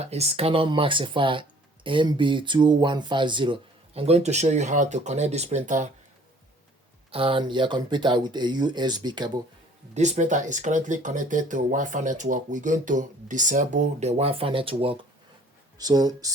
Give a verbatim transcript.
is Canon Maxify M B two one five zero. I'm going to show you how to connect this printer and your computer with a U S B cable. This printer is currently connected to Wi-Fi network. We're going to disable the Wi-Fi network. So